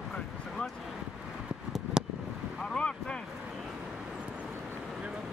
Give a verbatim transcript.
Согласен? Хорош, Дэн!